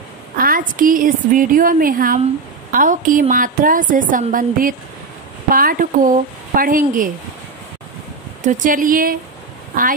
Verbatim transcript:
आज की इस वीडियो में हम अ की मात्रा से संबंधित पाठ को पढ़ेंगे। तो चलिए